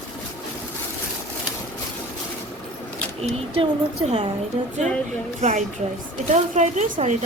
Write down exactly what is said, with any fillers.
এইটা মনে হচ্ছে, হ্যাঁ এটা হচ্ছে ফ্রাইড রাইস, এটাও ফ্রাইড রাইস আর এটা